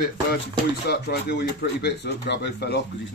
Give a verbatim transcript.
Bit first before you start trying to do all your pretty bits. Look, Grubbo fell off because he's